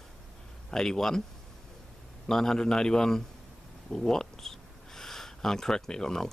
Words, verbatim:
eighty-one, nine hundred eighty-one watts. Uh, correct me if I'm wrong.